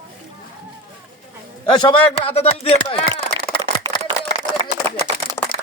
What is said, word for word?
সবাই একটু হাতে তালি দিয়ে ভাই।